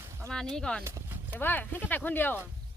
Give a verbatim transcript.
ประมาณนี้ก่อนแต่ว่าให้กระต่ายคนเดียว